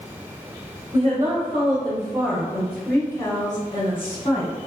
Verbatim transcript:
We had not followed them far when three cows and a spike